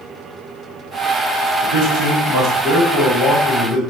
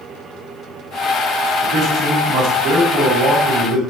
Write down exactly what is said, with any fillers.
Christian must therefore walk in the